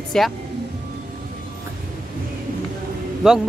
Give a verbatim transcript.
sẽ vâng